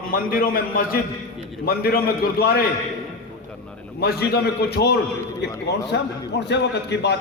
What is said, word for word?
मंदिरों में मस्जिद, मंदिरों में गुरुद्वारे, मस्जिदों में कुछ और, ये कौन सा कौन से वक्त की बात